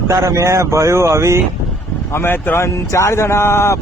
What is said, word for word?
અત્યારે મેં ભયું આવી અમે ત્રણ ચાર જણા